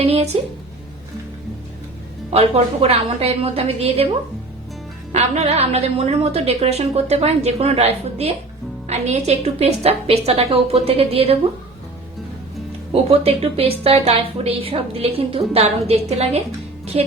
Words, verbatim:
নিয়েছি, অল্প অল্প করে আমন্ডটা এর মধ্যে আমি দিয়ে দেব। আপনারা আপনাদের মনের মতো ডেকোরেশন করতে পারেন যে কোনো ড্রাই ফ্রুট দিয়ে। আর নিয়েছি একটু পেস্তা, পেস্তাটাকে উপর থেকে দিয়ে দেবো। উপর থেকে একটু পেস্তা, ড্রাই ফ্রুট এইসব দিলে কিন্তু দারুণ দেখতে লাগে।